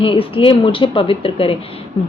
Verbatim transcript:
इसलिए मुझे पवित्र करें।